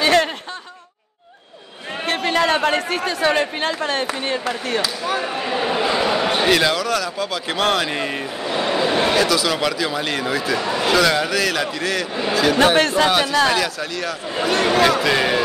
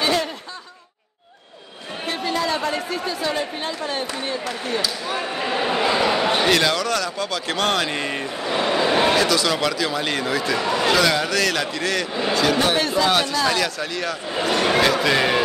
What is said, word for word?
Bien. ¿Qué final apareciste sobre el final para definir el partido? Y la verdad las papas quemaban y estos son los partidos más lindos, ¿viste? Yo la agarré, la tiré, si entraba, no entraba, si salía, salía. Este...